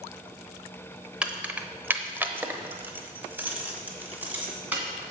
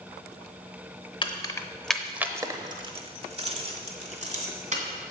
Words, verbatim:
(no speech)